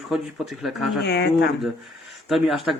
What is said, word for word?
Wchodzić po tych lekarzach, nie, kurde. Tam. To mi aż tak